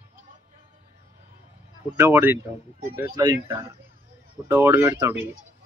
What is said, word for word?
Food ఎవడు తింటాడు? Food ఎట్లా తింటా? ఫుడ్ ఎవడు పెడతాడు?